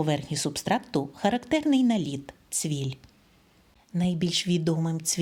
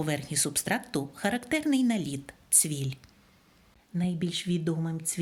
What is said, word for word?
Поверхні субстрату характерний наліт – цвіль. Найбільш відомим цвілем